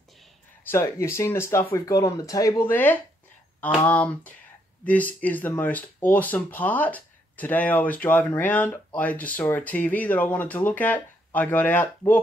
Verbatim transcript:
So you've seen the stuff we've got on the table there. Um, this is the most awesome part. Today I was driving around. I just saw a T V that I wanted to look at. I got out, walked